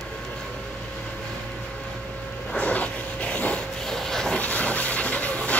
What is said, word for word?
(no speech)